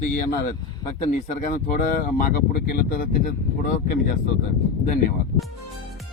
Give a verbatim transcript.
येणार आहेत. फक्त निसर्गानं थोडं मागं पुढे केलं तर त्याच्यात थोडं कमी जास्त होतं. धन्यवाद.